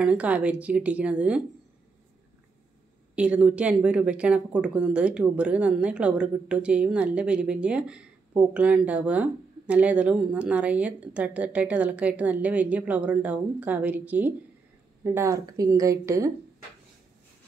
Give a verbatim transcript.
ആണ് കാവേരിക്ക് കിട്ടിയിരിക്കുന്നത്. ഇരുന്നൂറ്റി അൻപത് രൂപയ്ക്കാണ് അപ്പോൾ കൊടുക്കുന്നത്. ട്യൂബർ നന്നായി ഫ്ലവർ കിട്ടുകയും ചെയ്യും. നല്ല വലിയ വലിയ പൂക്കളാണ് ഉണ്ടാവുക. നല്ല ഇതളും നിറയെ തട്ട് തട്ടായിട്ട് ഇതളൊക്കെ ആയിട്ട് നല്ല വലിയ ഫ്ലവർ ഉണ്ടാവും കാവേരിക്ക്. ഡാർക്ക് പിങ്കായിട്ട്